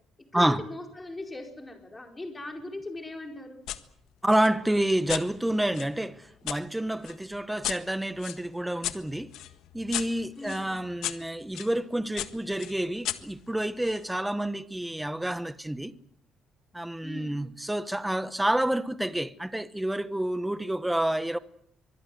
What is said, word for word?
ఇట్లాంటి ఆ! మోసాలన్నీ చేస్తున్నారు కదా! నేను దాని గురించి మీరేమంటారు? అలాంటివి జరుగుతూ ఉన్నాయండి. అంటే మంచున్న ప్రతి చోట చెడ్డ అనేటువంటిది కూడా ఉంటుంది. ఇది హ్మ్. ఆహ్, హ్మ్, ఇదివరకు కొంచెం ఎక్కువ జరిగేవి. ఇప్పుడు అయితే చాలా మందికి అవగాహనొచ్చింది. ఆహ్, హ్మ్, హ్మ్. సో, చా ఆహ్, చాలా వరకు తగ్గాయి. అంటే ఇదివరకు నూటికి ఒక ఇరవై